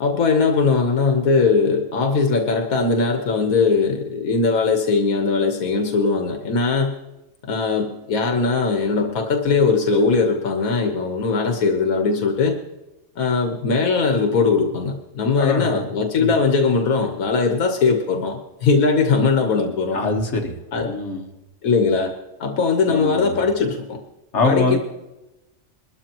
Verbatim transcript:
அப்ப என்ன பண்ணுவாங்கன்னா வந்து, ஆஃபீஸ்ல கரெக்ட்டா அந்த நேரத்துல வந்து, இந்த வேலைய செய்யுங்க, அந்த வேலைய செய்யுங்கன்னு சொல்லுவாங்க. ஏன்னா, அ யாருன்னா, என்னோட பக்கத்திலேயே ஒரு சில ஊழியர் இருப்பாங்க. "இவன் ஒண்ணும் வேலை செய்றதில்ல" அப்படின்னு சொல்லிட்டு, அ மேலாளருக்கு போட்டு குடுப்பாங்க. நம்ம என்ன அடடா! வச்சுக்கிட்டா ம். வஞ்சகம் பண்றோம். வேலை இருந்தா செய்ய போறோம். இல்லாட்டி நம்ம என்ன பண்ண போறோம்? அது சரி. அது ம். இல்லைங்களா? அப்போ வந்து நம்ம வேற தான் ம். படிச்சுட்டு இருப்போம். அவங்க படிக்க வந்து